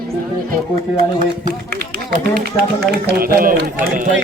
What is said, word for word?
खो खोचे आणि वैयक्तिक तसेच त्या प्रकारे शौचालय